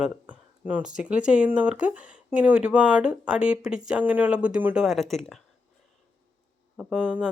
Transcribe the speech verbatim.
Non സ്റ്റിക്കിൽ ചെയ്യുന്നവർക്ക് ഇങ്ങനെ ഒരുപാട് അടിയെ പിടിച്ച് അങ്ങനെയുള്ള ബുദ്ധിമുട്ട് വരത്തില്ല. അപ്പോൾ